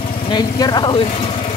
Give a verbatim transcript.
Nail care ako eh.